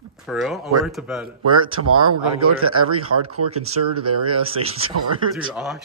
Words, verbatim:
For real? I'll wear it to bed. Wear it tomorrow. We're going to go wear... to every hardcore conservative area of Saint George. Dude, I'll